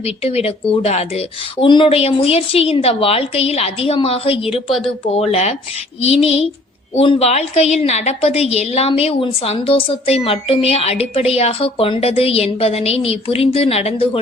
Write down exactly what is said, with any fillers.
விட்டுவிடக் கூடாது. உன்னுடைய முயற்சி இந்த வாழ்க்கையில் அதிகமாக இருப்பது போல இனி உன் வாழ்க்கையில் நடப்பது எல்லாமே உன் சந்தோஷத்தை மட்டுமே அடிப்படையாக கொண்டது என்பதனை நீ புரிந்து நடந்து கொள்